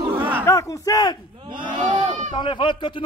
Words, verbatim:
Tá com sede? Não! Então levanta, continua.